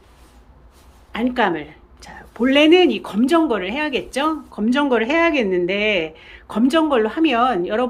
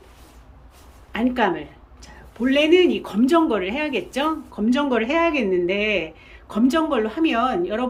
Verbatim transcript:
안감을. 자, 본래는 이 검정거를 해야겠죠? 검정거를 해야겠는데 검정걸로 하면 여러분